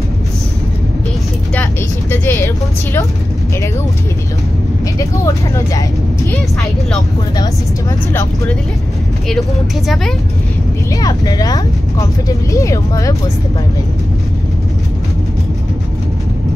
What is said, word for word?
এই সিটটা এই সিটটা যে এরকম ছিল এটাকে উঠিয়ে দিল, এটাকেও ওঠানো যায়, উঠিয়ে সাইডে লক করে দেওয়ার সিস্টেম আছে, লক করে দিলে এরকম উঠে যাবে, দিলে আপনারা কমফোর্টেবলি এরকম ভাবে বসতে পারবেন।